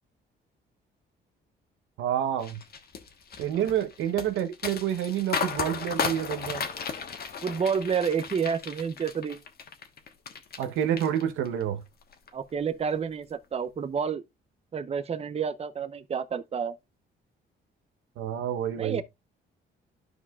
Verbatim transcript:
हाँ। इंडियन में इंडिया का टेनिस प्लेयर कोई है नहीं, ना फुटबॉल प्लेयर कोई है बंदा। फुटबॉल प्लेयर एक ही है, सुनील चेत्री। अकेले थोड़ी कुछ कर ले हो। अकेले कर भी नहीं सकता वो, फुटबॉल फेडरेशन इंडिया का करने क्या करता है। हाँ वही नहीं वही।